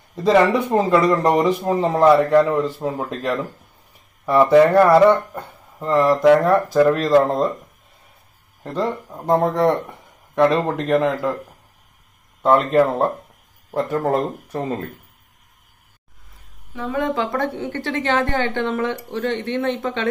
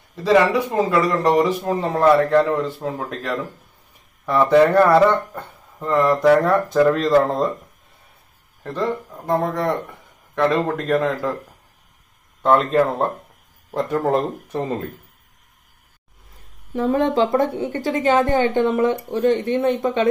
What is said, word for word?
ഇത് രണ്ട് സ്പൂൺ കടുകുണ്ട്. ഒരു സ്പൂൺ നമ്മൾ അരയ്ക്കാനും ഒരു സ്പൂൺ പൊട്ടിക്കാനും. തേങ്ങ അര തേങ്ങ ചിരവിയതാണത്. ഇത് നമുക്ക് കടുക് പൊട്ടിക്കാനായിട്ട് താളിക്കാനുള്ള വറ്റൽമുളകും ചുവന്നുള്ളിയും. നമ്മൾ പപ്പട കിച്ചടിക്ക് ആദ്യമായിട്ട് നമ്മൾ ഒരു ഇതിൽ നിന്ന് ഇപ്പോൾ